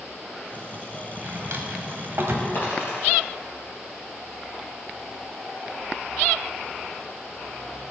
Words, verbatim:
(no speech)